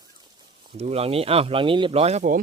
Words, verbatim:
ดูหลังนี้อ้าวหลังนี้เรียบร้อยครับผม